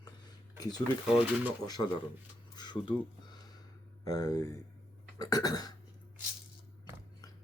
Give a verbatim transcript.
খিচুড়ি খাওয়ার জন্য অসাধারণ। শুধু